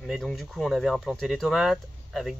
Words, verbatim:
Mais donc du coup on avait implanté les tomates avec